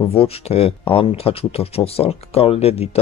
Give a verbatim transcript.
ոչ թե անօդաչու թռչող սարք կարելի է դիտել